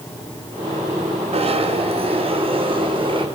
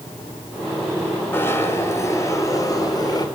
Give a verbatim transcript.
(no speech)